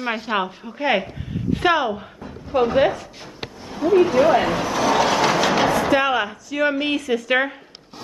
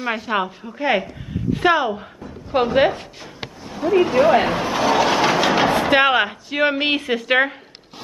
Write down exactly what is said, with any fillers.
myself. Okay, so close this. What are you doing? Stella, it's you and me, sister.